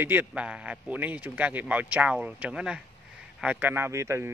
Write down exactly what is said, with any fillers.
tiết bà phụ ní chúng ta cái bảo chào trứng á nè hai cana vi từ